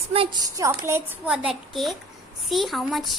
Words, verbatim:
This much chocolates for that cake. See how much